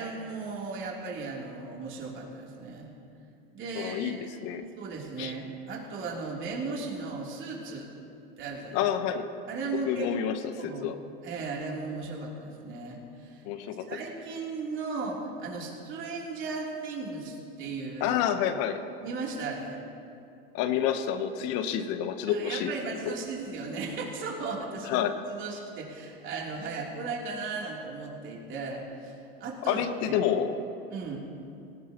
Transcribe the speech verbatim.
もうやっぱりあの面白かったですね。で、いいですね。そうですね。あとあの弁護士のスーツってあるじゃないですか。あ、はい。あれも僕も見ました、スーツは。ええー、あれも面白かったですね。面白かったです。最近のあのストレンジャー・ティングスっていう。ああ、はいはい。見ましたあれ。あ、見ました。もう次のシーズンが待ち遠しいです。やっぱり待ち遠しいですよね。そう、私も待ち遠しくて、はい、あの早く来ないかなと思っていて。あ, あれってでも、うん。